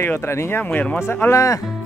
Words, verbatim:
Hay otra niña muy hermosa. Hola.